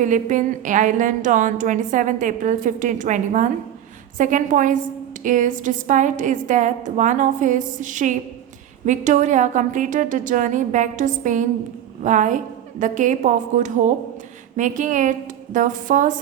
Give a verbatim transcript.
Philippine Island on twenty-seventh April fifteen twenty-one. Second point is, despite his death, one of his ship, Victoria, completed the journey back to Spain by the Cape of Good Hope, making it the first